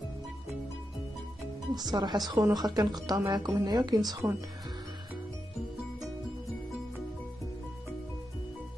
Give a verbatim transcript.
الصراحه سخون، واخا كنقطع معكم هنايا كاين سخون.